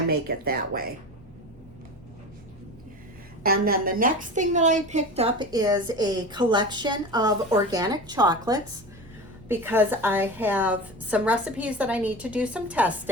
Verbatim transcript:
make it that way. And then the next thing that I picked up is a collection of organic chocolates, because I have some recipes that I need to do some testing.